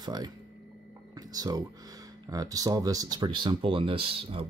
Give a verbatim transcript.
So uh, to solve this, it's pretty simple. In this uh,